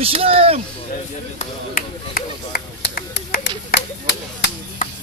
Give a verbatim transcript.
שלהם.